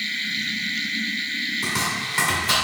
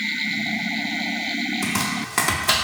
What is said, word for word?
(no speech)